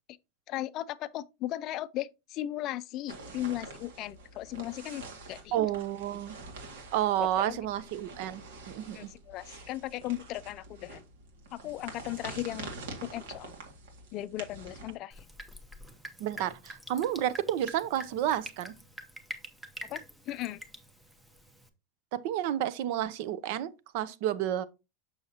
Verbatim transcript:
Eh, tryout apa oh bukan tryout deh, simulasi simulasi UN. Kalau simulasi kan nggak di ini. Oh. Kalau Oh, tryout itu simulasi UN. Mhm mhm, mhm. simulasi. Kan pakai komputer kan aku udah aku angkatan terakhir yang UN soalnya. dua ribu delapan belas kan terakhir. Bentar, kamu berarti penjurusan kelas sebelas kan? Apa? Mhm. Tapi nyampe simulasi UN kelas dua belas